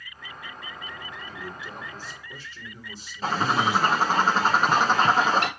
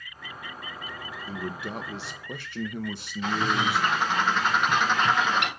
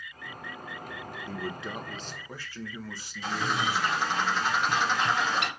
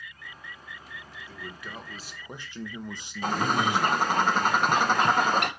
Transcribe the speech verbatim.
and would doubtless question him with sneers.